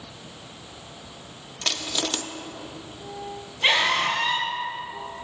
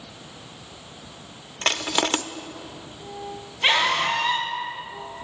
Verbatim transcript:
(no speech)